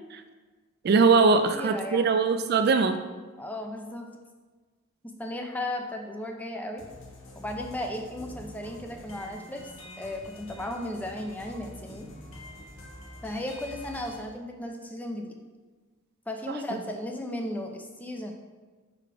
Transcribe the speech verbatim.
اللي هو خطيرة خطيرة يعني. والصادمة. اه بالظبط. مستنية الحلقة بتاعت الأسبوع الجاي قوي. وبعدين بقى ايه، في مسلسلين كده كانوا على نتفليكس، آه كنت متابعاهم من زمان يعني من سنين. فهي كل سنة أو سنتين بتنزل سيزون جديد. ففي تحفة. مسلسل نزل منه السيزون